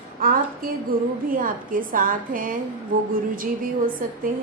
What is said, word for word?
आपके गुरु भी आपके साथ हैं, वो गुरुजी भी हो सकते हैं।